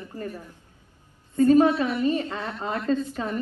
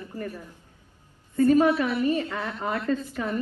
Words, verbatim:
అనుకునేదాన్ని. సినిమా కానీ ఆర్టిస్ట్ కానీ